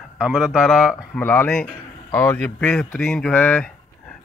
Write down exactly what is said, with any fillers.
अमृतधारा मिला लें और ये बेहतरीन जो है